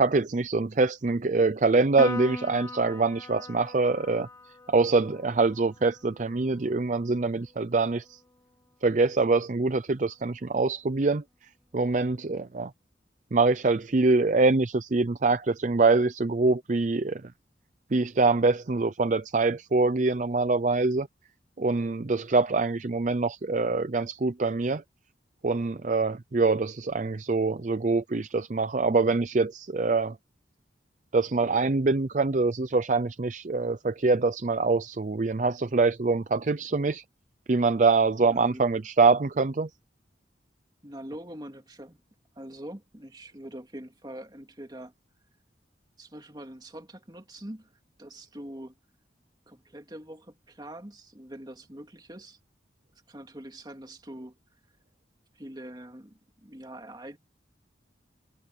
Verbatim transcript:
habe jetzt nicht so einen festen äh, Kalender, in dem ich eintrage, wann ich was mache, äh, außer halt so feste Termine, die irgendwann sind, damit ich halt da nichts vergesse. Aber es ist ein guter Tipp, das kann ich mal ausprobieren. Im Moment äh, mache ich halt viel Ähnliches jeden Tag, deswegen weiß ich so grob, wie, äh, wie ich da am besten so von der Zeit vorgehe normalerweise. Und das klappt eigentlich im Moment noch äh, ganz gut bei mir. Und äh, ja, das ist eigentlich so, so grob, wie ich das mache. Aber wenn ich jetzt äh, das mal einbinden könnte, das ist wahrscheinlich nicht äh, verkehrt, das mal auszuprobieren. Hast du vielleicht so ein paar Tipps für mich, wie man da so am Anfang mit starten könnte? Na, Logo, mein Hübscher. Also, ich würde auf jeden Fall entweder zum Beispiel mal den Sonntag nutzen, dass du komplette Woche planst, wenn das möglich ist. Es kann natürlich sein, dass du viele ja, Ereignisse